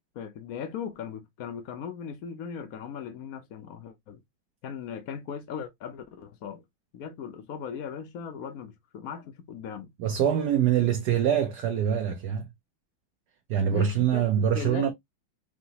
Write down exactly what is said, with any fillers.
في في بداياته كانوا بي- كانوا بيقارنوه بفينيسيوس جونيور، كانوا هما الاثنين نفس الموهبه. كان كان كويس قوي قبل الاصابه. جات له الاصابه دي يا باشا، الواد ما بيشوفش، ما عادش بيشوف قدامه. بس هو من من الاستهلاك، خلي بالك يعني. يعني مش برشلونة مش استهلاك. برشلونة